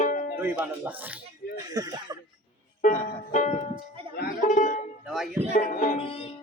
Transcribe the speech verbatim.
doi bandel lah. Dawai gitu.